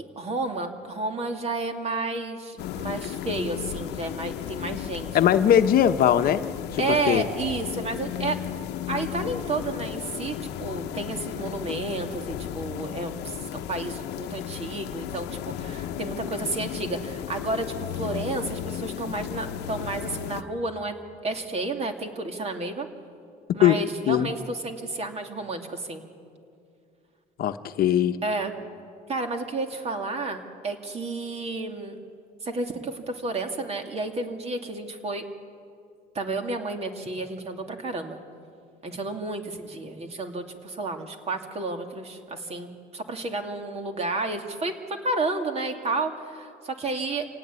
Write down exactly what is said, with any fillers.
Roma, Roma já é mais, mais feio, assim, já é mais, tem mais gente. É mais medieval, né? Tipo é, assim. Isso, é mais... É, a Itália em toda, né, em si, tipo, tem esses monumentos e, tipo, é um, é um país muito antigo, então, tipo, tem muita coisa assim antiga. Agora, tipo, Florença, as pessoas estão mais, na, estão mais assim na rua, não é, é cheio, né, tem turista na mesma, mas realmente tu sente esse ar mais romântico, assim. Ok. É. Cara, mas o que eu ia te falar é que você acredita que eu fui pra Florença, né? E aí teve um dia que a gente foi, tava eu, minha mãe e minha tia, a gente andou pra caramba. A gente andou muito esse dia. A gente andou, tipo, sei lá, uns quatro quilômetros, assim, só pra chegar num, num lugar. E a gente foi, foi parando, né, e tal. Só que aí